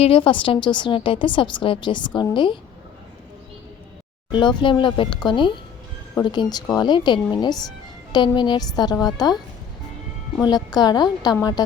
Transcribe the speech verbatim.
Video first time చూస్తున్నట్టయితే subscribe చేసుకోండి. లో ఫ్లేమ్లో పెట్టుకొని ఉడికించుకోవాలి టెన్ మినిట్స్. టెన్ మినిట్స్ తర్వాత ములక్కాడ టమాటా